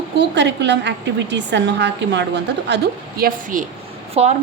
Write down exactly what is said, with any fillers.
ಕೋ curriculum ಆ್ಯಕ್ಟಿವಿಟೀಸನ್ನು ಹಾಕಿ ಮಾಡುವಂಥದ್ದು, ಅದು F A form